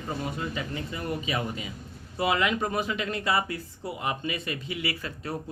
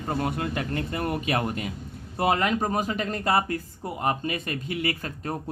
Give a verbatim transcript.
Promotional techniques हैं वो क्या होते हैं। तो ऑनलाइन प्रमोशनल टेक्निक आप इसको अपने से भी लिख सकते हो।